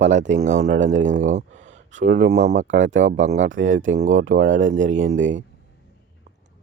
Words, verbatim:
చెప్పాలి అయితే ఇంకా ఉండడం జరిగింది. చూడండి మా అమ్మ అక్కడైతే బంగారు అయితే ఇంకోటి పడడం జరిగింది.